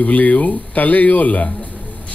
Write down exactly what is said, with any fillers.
βιβλίου τα λέει όλα.